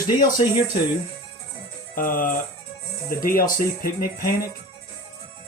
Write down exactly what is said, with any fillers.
D L C here too. Uh, the D L C Picnic Panic.